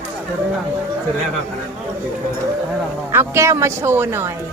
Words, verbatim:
เอาแก้วมาโชว์หน่อย